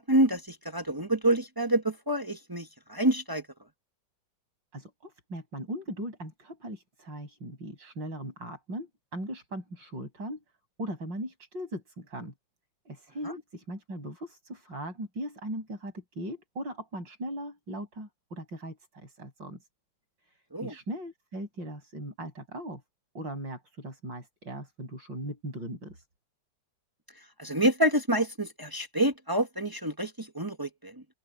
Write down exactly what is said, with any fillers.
dass ich gerade ungeduldig werde, bevor ich mich reinsteigere? Also oft merkt man Ungeduld an körperlichen Zeichen wie schnellerem Atmen, angespannten Schultern oder wenn man nicht stillsitzen kann. Es Aha, hilft, sich manchmal bewusst zu fragen, wie es einem gerade geht oder ob man schneller, lauter oder gereizter ist als sonst. Wie so. schnell fällt dir das im Alltag auf? Oder merkst du das meist erst, wenn du schon mittendrin bist? Also mir fällt es meistens erst spät auf, wenn ich schon richtig unruhig bin.